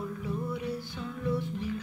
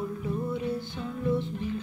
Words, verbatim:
Colores son los mismos.